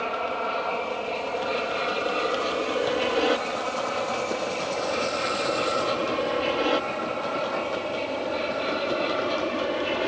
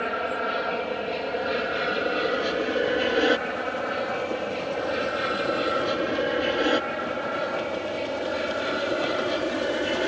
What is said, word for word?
(no speech)